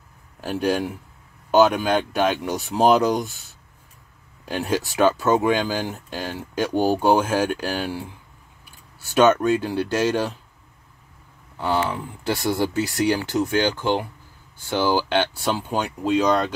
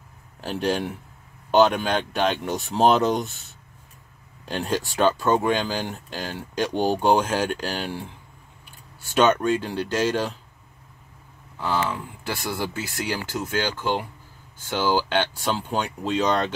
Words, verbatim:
and then automatic diagnose models, and hit start programming, and it will go ahead and start reading the data. Um, this is a B C M two vehicle, so at some point we are